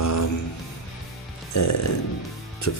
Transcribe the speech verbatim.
um, and to